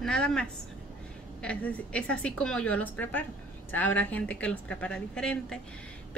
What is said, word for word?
nada más. Es, es así como yo los preparo. O sea, habrá gente que los prepara diferente,